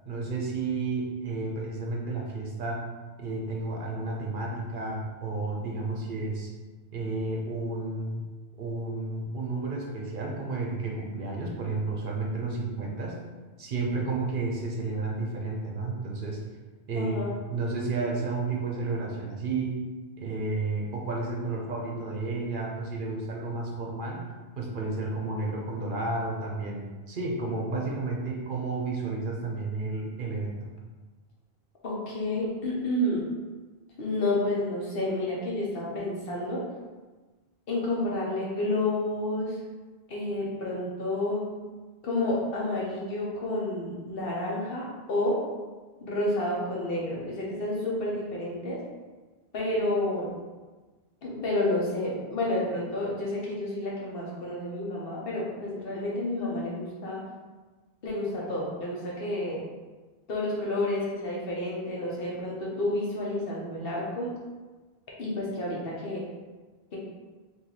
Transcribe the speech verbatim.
No sé si eh, precisamente la fiesta eh, tengo alguna temática o digamos si es eh, un, un, un número especial como de que cumpleaños, por ejemplo, usualmente los cincuenta siempre como que se celebran diferente, ¿no? Entonces, eh, Ujú. no sé si hay algún tipo de celebración así, eh, o cuál es el color favorito de ella, o si le gusta algo más formal, pues puede ser como negro con dorado también. Sí, como básicamente cómo visualizas también el, el evento. No, pues no sé, mira que yo estaba pensando en comprarle globos, eh, de pronto como amarillo con naranja o rosado con negro. Yo sé que están súper diferentes, pero, pero no sé. Bueno, de pronto yo sé que yo soy la que más conoce a mi mamá, pero pues realmente a mi mamá le gusta, le gusta todo. Le gusta que todos los colores, que sea diferente, no sé, de pronto tú visualizando el arco y pues que ahorita que